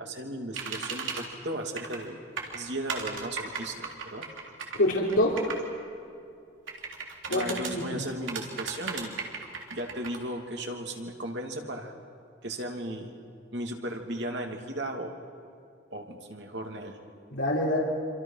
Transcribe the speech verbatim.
hacer una investigación un poquito acerca de si era verdad su noticia, ¿no? Perfecto. Bueno, entonces voy a hacer mi investigación y ya te digo qué show si me convence para que sea mi, mi supervillana elegida o, o si mejor Nell. Dale, dale.